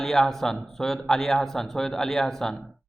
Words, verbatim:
Ali Ahsan, Syed Ali Ahsan, Syed Ali Ahsan.